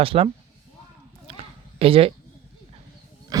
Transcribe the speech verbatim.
আসলাম। এই যে